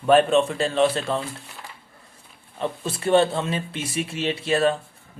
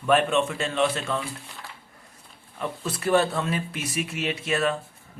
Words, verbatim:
By profit and loss account. अब उसके बाद हमने पीसी क्रिएट किया था,